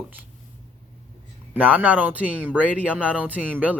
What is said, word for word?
Now, I'm not on Team Brady. I'm not on Team Belichick.